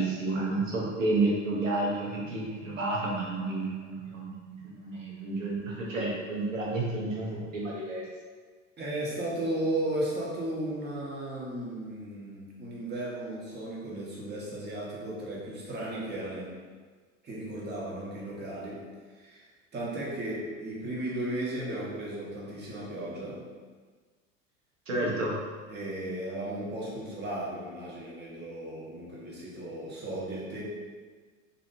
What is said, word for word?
Ma non so temi attuali che che mi trovavano in riunioni, non è un giorno cioè veramente un giorno un tema diverso. È stato è stato un mhmm, un inverno monsonico del sud-est asiatico tra i più strani che hai che ricordavano anche i locali, tant'è che i primi due mesi abbiamo preso tantissima pioggia Certo. e eravamo un po' sconsolati, come immagini, avendo comunque investito soldi e te